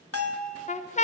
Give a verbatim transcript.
(no speech)